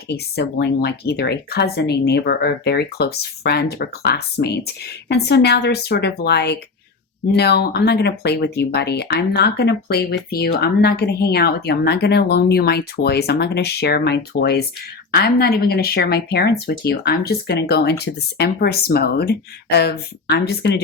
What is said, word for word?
a sibling, like either a cousin, a neighbor, or a very close friend or classmate. And so now they're sort of like, no, I'm not going to play with you, buddy. I'm not going to play with you. I'm not going to hang out with you. I'm not going to loan you my toys. I'm not going to share my toys. I'm not even going to share my parents with you. I'm just going to go into this Empress mode of, I'm just going to do